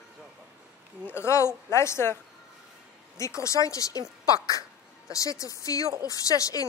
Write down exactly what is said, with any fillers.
Ro, luister. Die croissantjes in pak. Daar zitten vier of zes in.